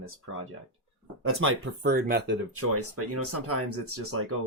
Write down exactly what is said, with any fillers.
this project. That's my preferred method of choice, but you know, sometimes it's just like, oh,